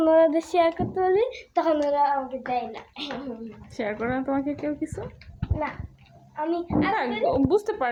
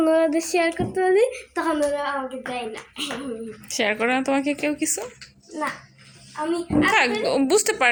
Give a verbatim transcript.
ওদের শেয়ার করতে বলি তখন ওরা আমাকে দেয় না। শেয়ার করে না তোমাকে কেউ কিছু? না, আমি বুঝতে পারি।